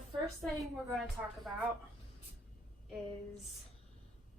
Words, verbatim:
First thing we're going to talk about is